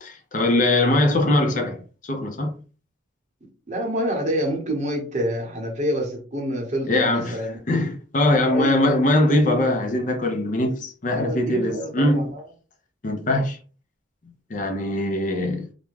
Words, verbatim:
طب المية سخنة ولا ساقعة؟ سخنة صح؟ لا، ميه عاديه، ممكن ميه آه، حنفيه بس تكون ايه يا فلتر عم؟ مثلا. اه يا عم، مية اي مية ميه نضيفة بقى، عايزين ناكل منيفس، ما احنا في ايه بس؟ مم. ما ينفعش يعني.